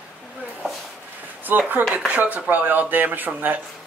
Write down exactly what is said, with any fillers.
It's a little crooked. The trucks are probably all damaged from that